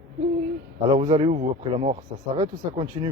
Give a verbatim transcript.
Alors vous allez où vous après la mort? Ça s'arrête ou ça continue?